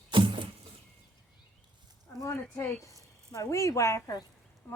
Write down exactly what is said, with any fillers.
I'm going to take my weed whacker